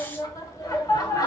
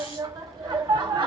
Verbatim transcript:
(no speech)